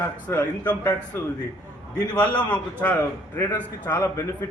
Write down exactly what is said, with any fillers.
tax income tax ఇది దీనివల్ల మాకు చా ట్రేడర్స్కి చాలా బెనిఫిట్